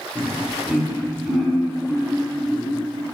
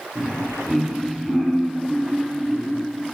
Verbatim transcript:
(no speech)